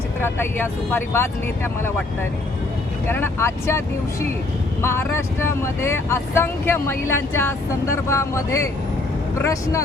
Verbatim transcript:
चित्राताई या सुपारीबाज नेत्या मला वाटतात, कारण आजच्या दिवशी महाराष्ट्रामध्ये असंख्य महिलांच्या संदर्भामध्ये प्रश्न